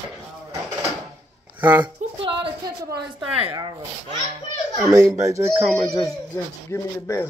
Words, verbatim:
Huh? Who put all the ketchup on his thing? I, I mean, babe, just come and just, just give me your best.